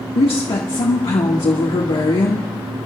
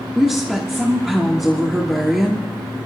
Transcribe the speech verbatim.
We've spent some pounds over herbarium,